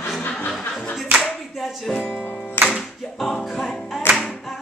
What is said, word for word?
You tell me that you, you're all quiet.